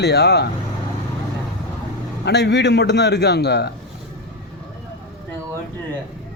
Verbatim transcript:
இல்லையா? ஆனால் வீடு மட்டும்தான் இருக்காங்க.